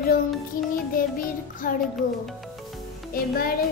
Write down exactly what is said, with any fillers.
রঙ্কিনী দেবীর খড়গ। এবারে